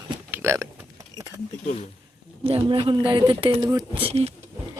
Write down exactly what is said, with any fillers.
কিভাবে এখান থেকে আমরা এখন গাড়িতে তেল ভরছি।